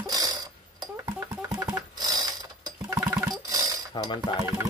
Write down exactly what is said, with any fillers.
ถ้ามันตายอย่างนี้